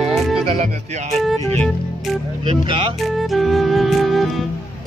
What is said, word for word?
Dalla mia tia,